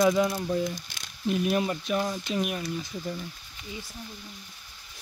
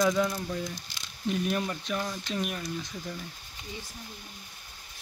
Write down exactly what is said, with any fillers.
ज़्यादा ना पाए नीलियां मर्चां चंगियां होनियां इसदे ने